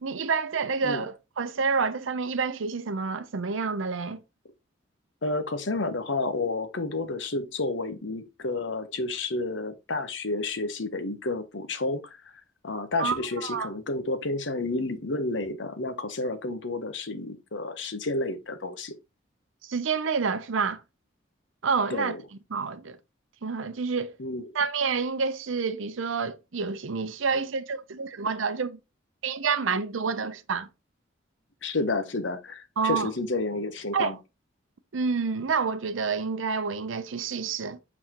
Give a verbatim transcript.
你一般在那嗯，个 Coursera 这上面一般学习什么什么样的嘞？呃，Coursera 的话，我更多的是作为一个就是大学学习的一个补充。呃，大学学习可哦，能更多偏向于理论类的，那 Coursera 更多的是一个实践类的东西。时间内的是吧？哦，那对，挺好的，挺好的。就是嗯，上面应该是，比如说有些你需要一些证书什么的，就应该蛮多的，是吧？是的，是的，确实哦，是这样一个情哎，况。嗯，那我觉得应该我应该去试一试。